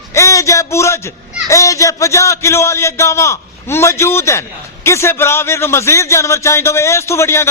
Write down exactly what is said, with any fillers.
ਇਹ ਜੇ ਬੁਰਜ ਇਹ ਜੇ ਪੰਜਾਹ ਕਿਲੋ ਵਾਲੀਆਂ ਗਾਵਾਂ ਮੌਜੂਦ ਹਨ। ਕਿਸੇ ਬਰਾਬਰ ਨੂੰ ਮਜ਼ੀਦ ਜਾਨਵਰ ਚਾਹੀਦੇ ਹੋਵੇ ਇਸ ਤੋਂ ਵੱਡੀਆਂ